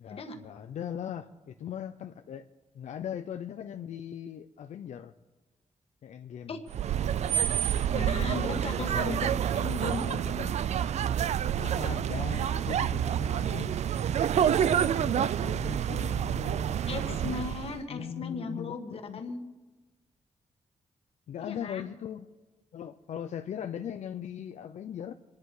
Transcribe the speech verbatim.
Nggak, Ada nggak? nggak ada lah. Itu mah kan ada, nggak ada. Itu adanya kan yang di Avenger, yang Endgame. Eh, X-Men, X-Men yang Logan. Nggak Iya ada kalau di kan? situ. Kalau kalau Xavier adanya yang, yang di Avenger.